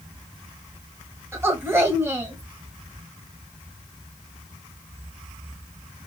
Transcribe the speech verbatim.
Oh, goodness.